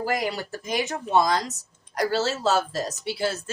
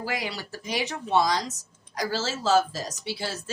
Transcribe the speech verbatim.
way in with the Page of Wands. I really love this because